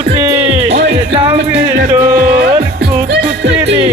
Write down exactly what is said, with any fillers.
কুতকুতি